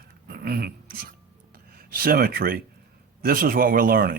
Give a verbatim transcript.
Symmetry. This is what we're learning.